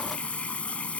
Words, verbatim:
(no speech)